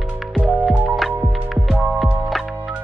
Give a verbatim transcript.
(no speech)